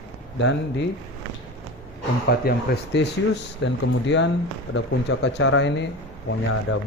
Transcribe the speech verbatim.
dan di tempat yang prestisius, dan kemudian pada puncak acara ini pokoknya ada